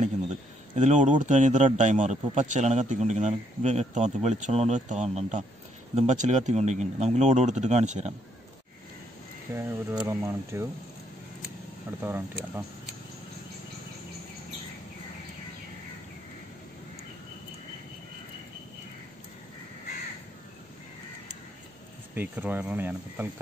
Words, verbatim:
ഇത് ലോഡ് കൊടുത്തു കഴിഞ്ഞാൽ ഇത് റെഡായി മാറും. ഇപ്പോൾ പച്ചയിലാണ് കത്തിക്കൊണ്ടിരിക്കുന്നത്, വ്യക്തമാകത്ത് വെളിച്ചമുള്ളതുകൊണ്ട് വ്യക്തമാകണം കേട്ടോ. ഇതും പച്ചയിൽ കത്തിക്കൊണ്ടിരിക്കുന്നത്. നമുക്ക് ലോഡ് കൊടുത്തിട്ട് കാണിച്ചു തരാം. ഒരു വേറെ ഒന്ന് കണക്ട് ചെയ്തു, അടുത്ത വേറെ കണക്ട് ചെയ്യാം കേട്ടോ. സ്പീക്കർ വയറാണ് ഞാനിപ്പോൾ തൽക്കാലം